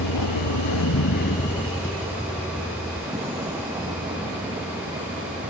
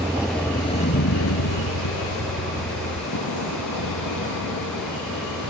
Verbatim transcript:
(no speech)